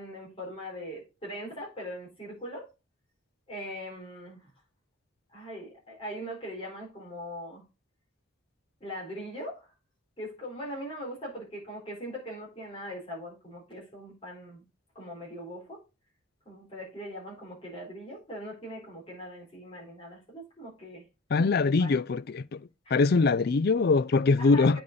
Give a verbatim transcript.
en forma de trenza, pero en círculo. Eh, ay, hay uno que le llaman como ladrillo, que es como, bueno, a mí no me gusta porque como que siento que no tiene nada de sabor, como que es un pan como medio bofo, como, pero aquí le llaman como que ladrillo, pero no tiene como que nada encima ni nada, solo es como que... Pan ladrillo, pan. porque ¿parece un ladrillo o porque es duro? Ajá,